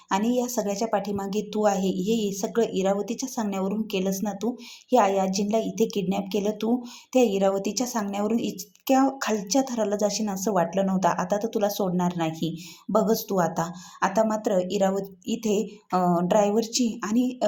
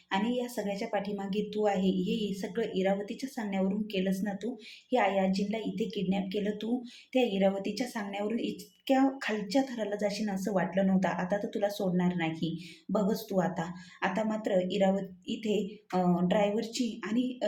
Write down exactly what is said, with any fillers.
आणि या सगळ्याच्या पाठीमागे तू आहे, हे सगळं इरावतीच्या सांगण्यावरून केलंस ना तू. हे आयाजींला इथे किडनॅप केलं तू, त्या इरावतीच्या सांगण्यावरून इतक्या खालच्या थराला जाशील असं वाटलं नव्हतं. आता तर तुला सोडणार नाही, बघच तू आता. आता मात्र इरावत इथे ड्रायव्हरची आणि